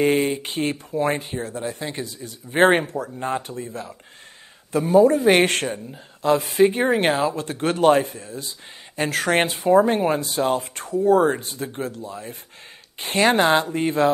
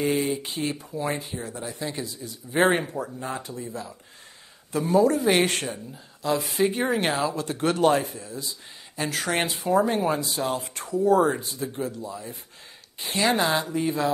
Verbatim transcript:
a key point here that I think is, is very important not to leave out. The motivation of figuring out what the good life is and transforming oneself towards the good life cannot leave out